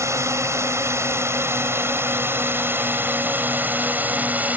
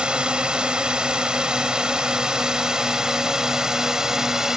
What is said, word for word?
(no speech)